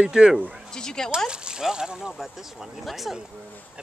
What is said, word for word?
They do. Did you get one? Well, I don't know about this one. He might be.